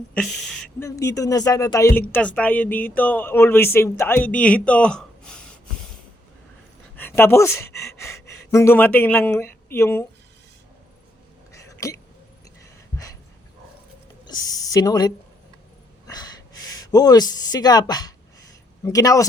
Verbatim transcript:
Dito na sana tayo, ligtas tayo dito. Always save tayo dito. Tapos, nung dumating lang yung sino ulit? Oo, si Kap. Yung kinausap